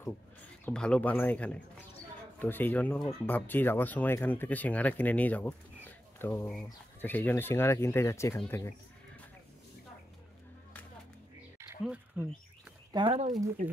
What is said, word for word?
খুব খুব ভালো বানায় এখানে। তো সেই জন্য ভাবছি যাওয়ার সময় এখান থেকে সিঙ্গারা কিনে নিয়ে যাব। তো সেই জন্য সিঙ্গারা কিনতে যাচ্ছি এখান থেকে।